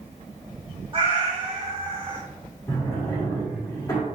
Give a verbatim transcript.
(no speech)